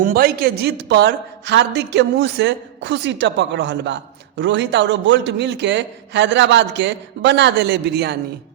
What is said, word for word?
मुंबई के जीत पर हार्दिक के मुंह से खुशी टपक रहल बा। रोहित और बोल्ट मिल के हैदराबाद के बना देले बिरयानी।